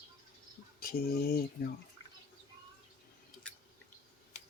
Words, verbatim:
โอเคพี่น้อง